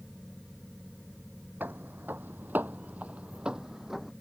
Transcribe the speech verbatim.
(no speech)